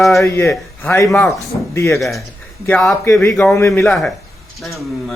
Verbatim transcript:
ये high marks दिए गए हैं, क्या आपके भी गांव में मिला है? नहीं।